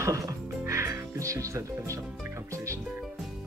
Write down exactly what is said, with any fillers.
We should just have to finish up the conversation there.